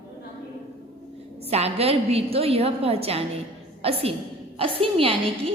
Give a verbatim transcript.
सागर भी तो यह पहचाने। असीम, असीम यानी कि